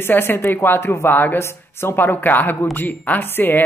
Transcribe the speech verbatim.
sessenta e quatro vagas são para o cargo de A C